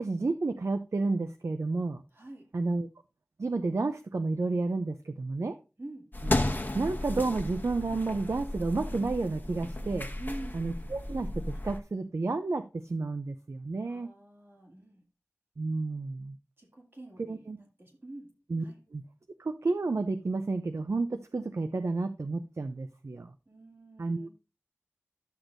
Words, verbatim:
私ジムに通ってるんですけれども、はい。あの、ジムでダンスとかもいろいろやるんですけどもね、うん。なんかどうも自分があんまりダンスが上手くないような気がして、うん。あの、上手な人と比較すると嫌んなってしまうんですよあね。あ、うん。うん。自己嫌悪で、になってしうん、うん、はい。自己嫌悪までいきませんけど、ほんとつくづく下手だなって思っちゃうんですよ。うーあのん。